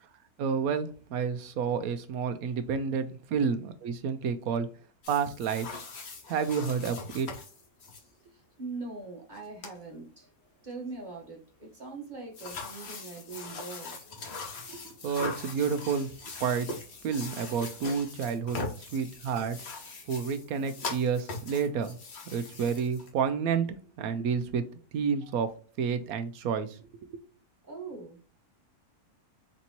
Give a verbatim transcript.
Uh, well, I saw a small independent film recently called Past Lives. Have you heard of it? No, I haven't. Tell me about it. It sounds like uh, something I do enjoy. Uh, it's a beautiful, quiet film about two childhood sweethearts who reconnect years later. It's very poignant and deals with themes of faith and choice. Oh,